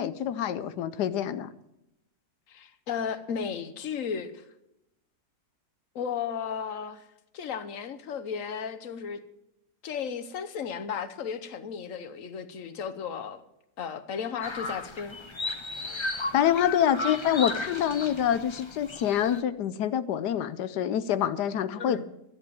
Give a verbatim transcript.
美剧的话有什么推荐的？呃，美剧，我这两年特别就是这三四年吧，特别沉迷的有一个剧叫做呃《白莲花度假村》。白莲花度假村，哎，我看到那个就是之前就以前在国内嘛，就是一些网站上它会